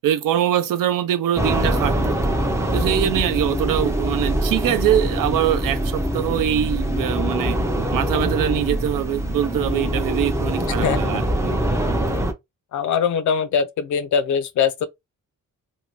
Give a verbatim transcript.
এই কর্মব্যস্ততার মধ্যে পুরো দিনটা কাটতো। তো সেই জন্যই আরকি অতটাও মানে ঠিক আছে আবার এক সপ্তাহ এই ব্যা মানে মাথা ব্যাথাটা নিয়ে যেতে হবে, চলতে হবে এটা ভেবেই একটুখানি খারাপ লাগা আরকি। আমারও মোটামুটি আজকের দিনটা বেশ ব্যস্ত